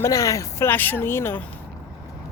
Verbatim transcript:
I'm gonna flash you, you know.